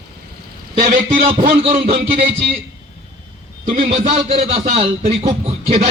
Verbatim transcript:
त्या व्यक्तीला फोन करून धमकी द्यायची तुम्ही मजाल करत असाल तरी खूप खेदा